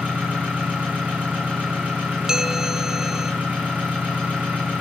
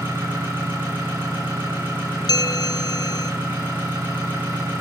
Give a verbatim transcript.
(no speech)